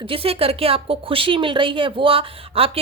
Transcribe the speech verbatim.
जिसे करके आपको खुशी मिल रही है वो आपके